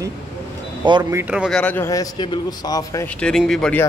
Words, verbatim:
और मीटर वगैरह जो है इसके बिल्कुल साफ़ हैं, स्टीयरिंग भी बढ़िया